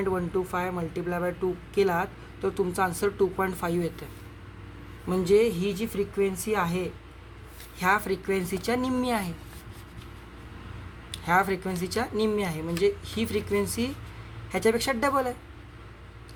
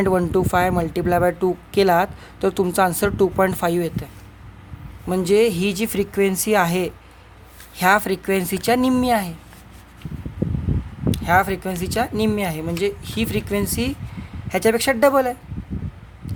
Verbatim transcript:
One two five multiply by two केलात तर तुमचा आन्सर टू पॉईंट फाईव्ह येतं. म्हणजे ही जी फ्रिक्वेन्सी आहे ह्या फ्रिक्वेन्सीच्या निम्मी आहे, ह्या फ्रिक्वेन्सीच्या निम्मी आहे. म्हणजे ही फ्रिक्वेन्सी ह्याच्यापेक्षा डबल आहे.